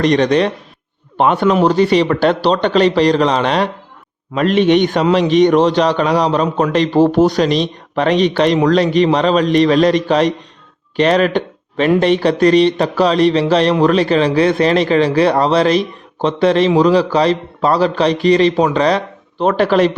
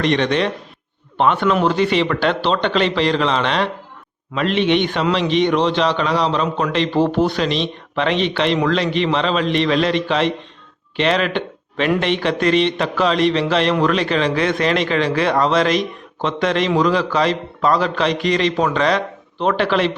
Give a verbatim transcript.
பாசனம் உறுதி செய்யப்பட்ட தோட்டக்கலை பயிர்களான மல்லிகை, சம்மங்கி, ரோஜா, கனகாம்பரம், கொண்டைப்பூ, பூசணி, பரங்கிக்காய், முள்ளங்கி, மரவள்ளி, வெள்ளரிக்காய், கேரட், வெண்டை, கத்திரி, தக்காளி, வெங்காயம், உருளைக்கிழங்கு, சேனைக்கிழங்கு, அவரை, கொத்தரை, முருங்கைக்காய், பாகற்காய், கீரை போன்ற தோட்டக்கலை